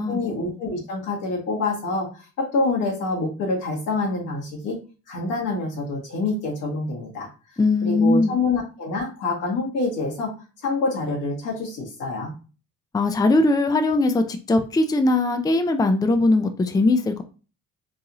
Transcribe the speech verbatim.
팀이 우주 미션 카드를 뽑아서 협동을 해서 목표를 달성하는 방식이 간단하면서도 재미있게 적용됩니다. 그리고 음. 천문학회나 과학관 홈페이지에서 참고 자료를 찾을 수 있어요. 아 자료를 활용해서 직접 퀴즈나 게임을 만들어 보는 것도 재미있을 것